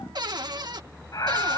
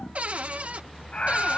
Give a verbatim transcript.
(no speech)